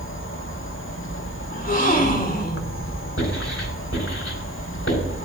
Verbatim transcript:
(no speech)